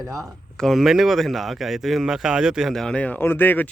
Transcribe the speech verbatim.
ਕੌਣ ਮੈਨੂੰ ਪਤਾ ਨਾ ਕਹੇ ਤੁਸੀਂ ਮੈਂ ਖਾ ਜੋ ਤੁਸੀਂ ਨਿਆਣੇ ਆ ਉਹਨੂੰ ਦੇ ਕੁਛ